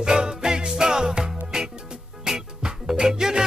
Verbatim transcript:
the big stuff. You know